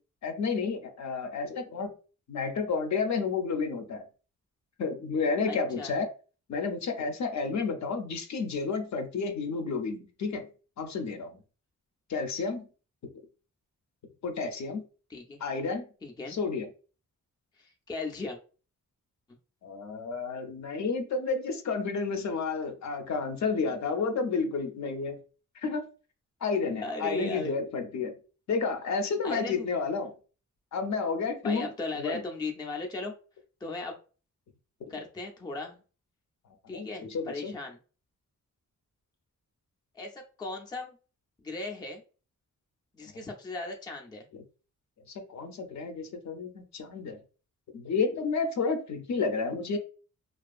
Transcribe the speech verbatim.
ऐ- नहीं नहीं, अ, ऐसा कौन, माइटोकॉन्ड्रिया में हीमोग्लोबिन होता है। मैंने क्या अच्छा। पूछा है, मैंने पूछा ऐसा एलिमेंट बताओ जिसकी जरूरत पड़ती है हीमोग्लोबिन की। ठीक है, ऑप्शन दे रहा हूँ, कैल्शियम, पोटेशियम, ठीक है, आयरन, ठीक है, सोडियम। कैल्शियम। अ, नहीं, तुमने जिस कॉन्फिडेंस में सवाल आ, का आंसर दिया था वो तो बिल्कुल नहीं है। आयरन है, अरे आयरन की यार, जरूरत पड़ती है। देखा, ऐसे तो मैं आयरन। जीतने वाला हूँ। अब मैं हो गया भाई टू अब तो लग रहा है वन तुम जीतने वाले हो। चलो तुम्हें अब करते हैं थोड़ा, ठीक है, पूछो पूछो। परेशान। ऐसा कौन सा ग्रह है जिसके सबसे ज्यादा चांद है? ऐसा कौन सा ग्रह है जिसके सबसे ज्यादा चांद है? ये तो मैं थोड़ा ट्रिकी लग रहा है मुझे।